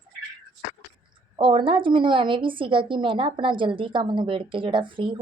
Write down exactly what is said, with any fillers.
ਔਰ ਨਾ ਅੱਜ ਮੈਨੂੰ ਐਵੇਂ ਵੀ ਸੀਗਾ ਕਿ ਮੈਂ ਨਾ ਆਪਣਾ ਜਲਦੀ ਕੰਮ ਨਿਬੇੜ ਕੇ ਜਿਹੜਾ ਫ੍ਰੀ